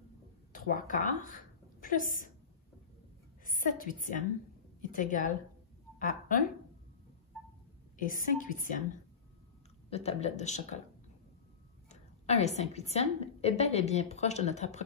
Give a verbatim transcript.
trois quarts plus sept huitièmes est égal à un et cinq huitièmes de tablette de chocolat. un et cinq huitièmes est bel et bien proche de notre approximation